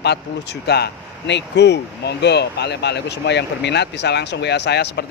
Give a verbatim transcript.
empat puluh juta. Nego, monggo, pale-paleku semua yang berminat bisa langsung W A saya seperti